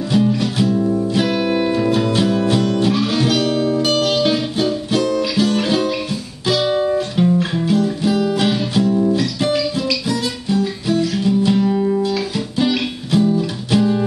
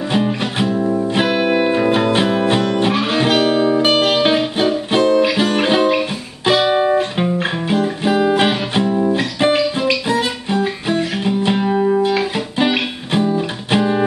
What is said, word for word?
(no speech)